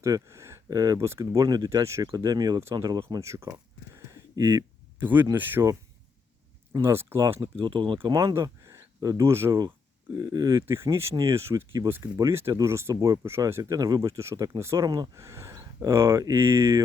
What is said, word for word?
баскетбольної дитячої академії Олександра Лахманчука. І видно, що у нас класно підготовлена команда, дуже технічні, швидкі баскетболісти. Я дуже з собою пишаюся як тренер, вибачте, що так не соромно. І